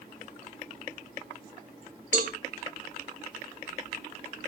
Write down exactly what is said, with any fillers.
(no speech)